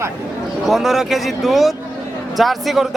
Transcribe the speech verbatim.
পনেরো কেজি দুধ জার্সি গরু।